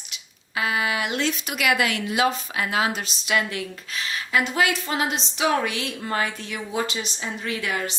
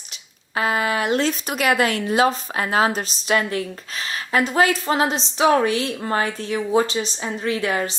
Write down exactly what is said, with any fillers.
uh, live together in love and understanding, and wait for another story, my dear watchers and readers.